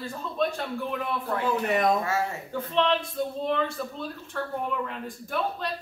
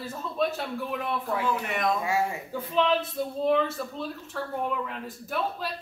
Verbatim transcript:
There's a whole bunch of them going off right now. now. Right. The floods, the wars, the political turmoil around us. Don't let